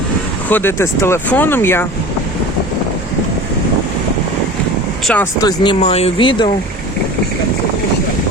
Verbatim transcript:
ходити з телефоном. Я часто знімаю відео.